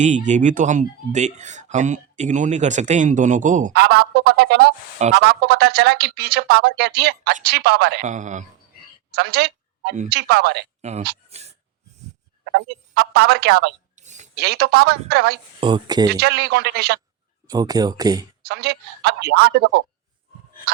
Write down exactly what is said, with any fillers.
ये भी तो हम दे हम इग्नोर नहीं कर सकते इन दोनों को। अब आपको पता चला अब आपको पता चला कि पीछे पावर कहती है अच्छी पावर है। हाँ हाँ समझे, अच्छी पावर है। हाँ। समझे, अब पावर क्या है भाई, यही तो पावर है भाई। ओके जो चल रही कंटिन्यूएशन। ओके ओके समझे। अब यहाँ से देखो